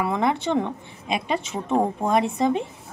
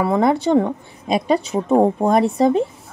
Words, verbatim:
কামনার জন্য একটা ছোট উপহার হিসাবে